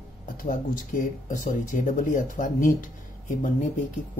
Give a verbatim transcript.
अथवा गुजकेट सॉरी जेडबलई अथवा नीट ए बंने पैकी